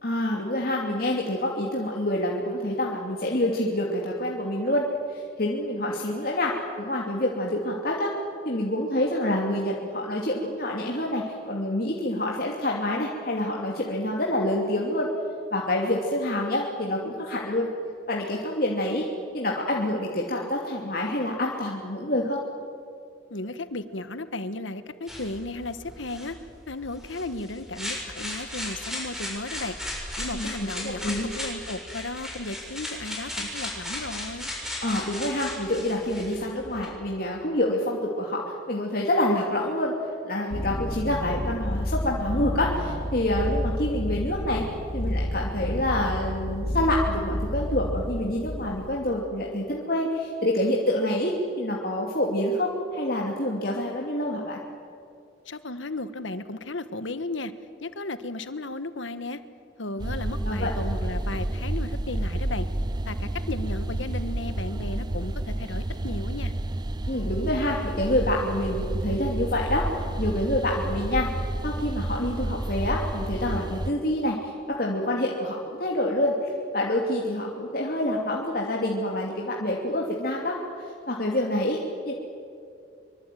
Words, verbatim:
À, đúng rồi ha. Mình nghe những cái góp ý từ mọi người là mình cũng thấy rằng là mình sẽ điều chỉnh được cái thói quen của mình luôn. Thế nhưng mình hỏi xíu nữa nha, thế ngoài cái việc mà giữ khoảng cách á, thì mình cũng thấy rằng là người Nhật họ nói chuyện cũng nhỏ nhẹ hơn này, còn người Mỹ thì họ sẽ thoải mái này, hay là họ nói chuyện với nhau rất là lớn tiếng luôn. Và cái việc xếp hàng nhá, thì nó cũng khác hẳn luôn. Và những cái khác biệt này ấy, thì nó có ảnh hưởng đến cái cảm giác thoải mái hay là an toàn của mỗi người không? Những cái khác biệt nhỏ đó bạn, như là cái cách nói chuyện này hay là xếp hàng á, nó ảnh hưởng khá là nhiều đến cảm giác thoải mái khi mà sống ở môi trường mới đó bạn. Chỉ một cái hành động Mình nhỏ đồng không ý. có quen thuộc thôi đó cũng dễ khiến cho ai đó cảm thấy lạc lõng rồi. Ờ, đúng rồi ha. Ví dụ như là khi mình đi sang nước ngoài, mình, à, không hiểu cái phong tục của họ, mình cũng thấy rất là lạc lõng luôn. Là vì đó cũng chính là cái văn hóa sốc văn hóa ngược á. Thì, ờ, nhưng mà khi mình về nước này, thì mình lại cảm thấy là xa lạ với mọi thứ quen thuộc, còn khi mình đi nước ngoài mình quen rồi mình lại thấy thân quen. Thế thì cái hiện tượng này ấy, thì nó có phổ biến không? Hay là nó thường kéo dài bao nhiêu lâu hả bạn? Sốc văn hóa ngược đó bạn, nó cũng khá là phổ biến đó nha, nhất á là khi mà sống lâu ở nước ngoài nè. Thường á là mất Đúng vài vậy. tuần hoặc là vài tháng để mà thích nghi lại đó bạn. Và cả cách nhìn nhận vào gia đình nè, bạn bè nó cũng có thể thay đổi ít nhiều á nha. Ừm, đúng rồi ha. Những cái người bạn của mình cũng thấy là như vậy đó. Nhiều cái người bạn của mình nha, sau khi mà họ đi du học về á, mình thấy rằng là cái tư duy này, các cái mối quan hệ của họ cũng thay đổi luôn. Và đôi khi thì họ cũng sẽ hơi lạc lõng với cả gia đình hoặc là những cái bạn bè cũ ở Việt Nam đó. Và cái việc này ấy, thì